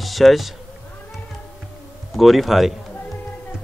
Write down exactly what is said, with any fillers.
Shaj Gorifari.